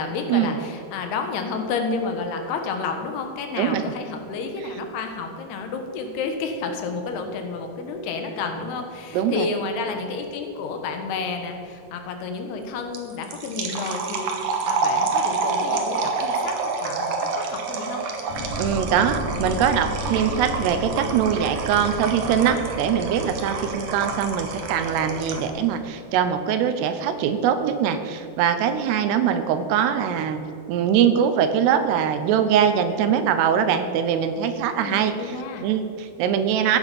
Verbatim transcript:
biết gọi là, Ừm. à, đón nhận thông tin nhưng mà, gọi là, có chọn lọc, đúng hông? Cái Đúng nào rồi. mình thấy hợp lý, cái nào nó khoa học, cái nào nó đúng như cái cái thật sự một cái lộ trình mà một cái đứa trẻ nó cần, đúng hông? Đúng rồi. Thì ngoài ra là những cái ý kiến của bạn bè nè, hoặc là từ những người thân đã có kinh nghiệm rồi thì, à, bạn có dự định ví dụ như đọc thêm sách hoặc là đọc các khóa học hay gì hông? Ừm, có, mình có đọc thêm sách về cái cách nuôi dạy con sau khi sinh á, để mình biết là sau khi sinh con xong mình sẽ cần làm gì để mà cho một cái đứa trẻ phát triển tốt nhất nè. Và cái thứ hai nữa mình cũng có là, ừm, nghiên cứu về cái lớp là yoga dành cho mấy bà bầu đó bạn, tại vì mình thấy khá là hay. Hay ha. Ừm, tại mình nghe nói